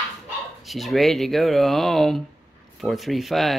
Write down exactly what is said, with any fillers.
She's ready to go to home. four three five.